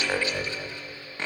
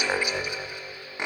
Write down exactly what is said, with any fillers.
(no speech)